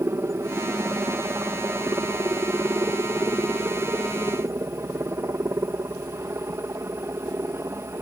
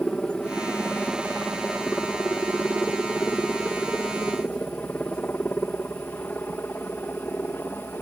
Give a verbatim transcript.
(no speech)